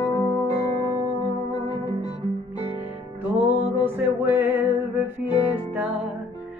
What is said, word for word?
Todo se vuelve fiesta